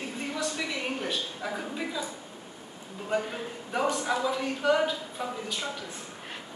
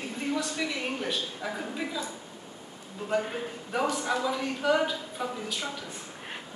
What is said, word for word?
He was speaking English. I couldn't pick up, but those are what he heard from the instructors.